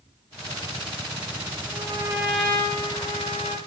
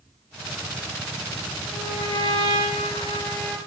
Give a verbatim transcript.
(no speech)